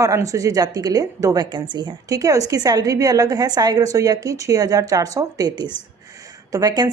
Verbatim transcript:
और अनुसूचित जाति के लिए दो वैकेंसी है, ठीक है। उसकी सैलरी भी अलग है, सहायक रसोईया की छः हज़ार चार सौ तैंतीस। तो वैकेंसी